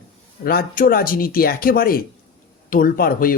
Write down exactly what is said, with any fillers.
রাজ্য রাজনীতি একেবারে তোলপাড় হয়ে